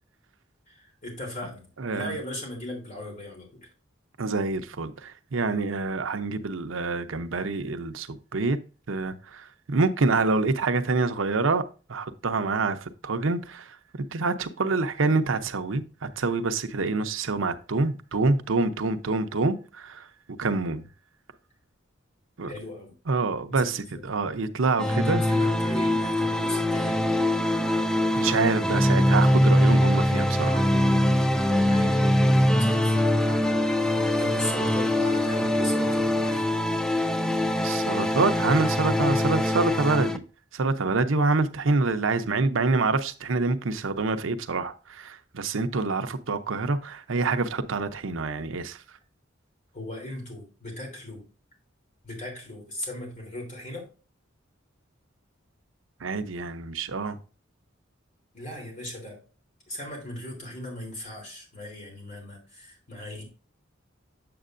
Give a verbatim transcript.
اتفقنا. لا يا آه، باشا، انا اجيلك بالعربية على طول. زي الفل. يعني آه، هنجيب الجمبري السبيت. آه، ممكن آه، لو لقيت حاجة تانية صغيرة أحطها معاها في الطاجن. انت هتشوف كل الحكاية ان انت هتسويه هتسويه بس كده ايه، نص سوا مع التوم توم توم توم توم توم وكمون. حلو قوي. اه زي بس كده، الفل. اه يطلعوا كده. هتديني تقييم كام بصراحة؟ مش عارف بقى، ساعتها هاخد رأيهم هما فيها بصراحة. زي الفل. طب السلطات بقى، هتعمل ايه سلطة بقى؟ السلطات، عامل سلطة سلطة سلطة بلدي سلطة بلدي وعامل طحينة للي عايز، مع إني مع إني معرفش الطحينة دي ممكن يستخدموها في ايه بصراحة. بس انتوا اللي عارفوا بتوع القاهرة، أي حاجة بتحط على طحينة، يعني آسف. هو انتوا بتاكلوا بتاكلوا السمك من غير طحينة؟ عادي يعني، مش اه لا يا باشا، ده سمك من غير طحينة ما ينفعش، ما يعني ما ما ما